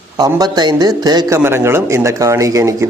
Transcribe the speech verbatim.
ஐம்பத்தைந்து தேக்க மரங்களும் இந்த காணிக்கு நிற்குது.